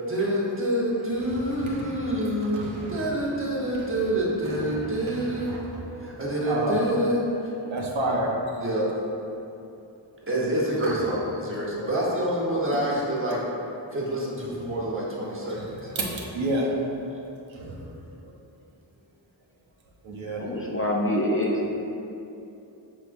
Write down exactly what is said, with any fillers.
That's fire. Yeah. It's, it's a great song. It's a great song. But that's the only one that I actually like could listen to for more than like twenty seconds. Yeah. Yeah. That's why I'm